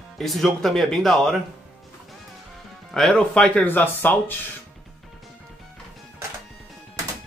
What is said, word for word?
Esse jogo também é bem da hora. Aero Fighters Assault.